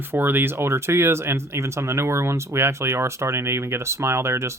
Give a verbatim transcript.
for these older Tuyas and even some of the newer ones, we actually are starting to even get a smile there just